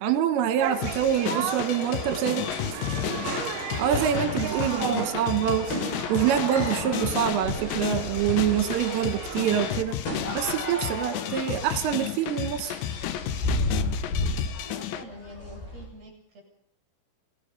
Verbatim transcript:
عمره ما هيعرف يكون أسرة بمرتب ثابت. اه زي ما انت بتقولي الغربة صعبة، وهناك برضه الشغل صعب على فكرة، والمصاريف برضه كتيرة وكده، بس في نفس الوقت أحسن بكتير من مصر.